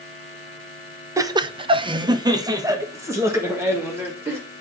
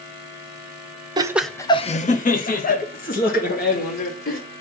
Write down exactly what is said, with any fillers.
Just looking around wondering.